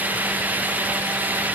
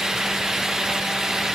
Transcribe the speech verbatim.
(no speech)